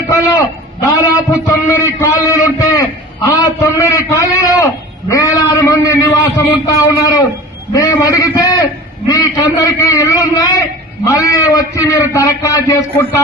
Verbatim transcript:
దాదాపు తొమ్మిది కాలనీలుంటే ఆ తొమ్మిది కాలనీలో వేలాది మంది నివాసం ఉంటా ఉన్నారు. మేము అడిగితే మీకందరికీ ఇళ్లున్నాయి, మళ్లీ వచ్చి మీరు దరఖాస్తు చేసుకుంటా